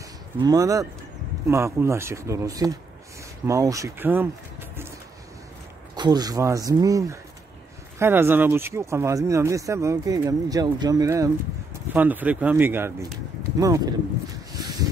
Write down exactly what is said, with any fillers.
Mana ma'qullashdik, درسته؟ Maoshi kam, ko'rish vazmin. Xayr az rабочий u qan vazmin ham نیستم، balki ham اینجا اونجا میرم فاند فریک هم میگردیم. ما خیلی